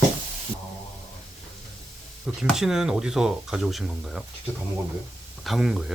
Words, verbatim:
아, 그 김치는 어디서 가져오신 건가요? 직접 담은 건데요. 담은 거예요?